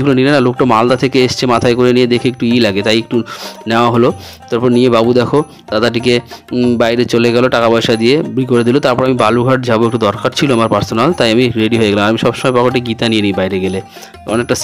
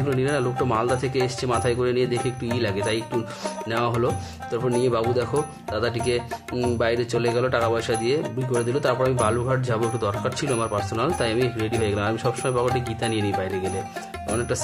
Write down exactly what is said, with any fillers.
এগুলো নিলে না লোকটা মালদা থেকে এসছে, মাথায় করে নিয়ে দেখে একটু ই লাগে, তাই একটু নেওয়া হলো। তারপর নিয়ে বাবু দেখো দাদাটিকে বাইরে চলে গেল, টাকা পয়সা দিয়ে বিক্রি করে দিল। তারপর আমি বালুঘাট যাবো, একটু দরকার ছিল আমার পার্সোনাল, তাই আমি রেডি হয়ে গেলাম। আমি সবসময় পকেটে গীতা নিয়ে নিই বাইরে গেলে, অনেকটা